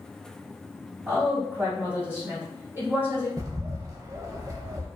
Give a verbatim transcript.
Oh, cried Mother De Smet, it was as if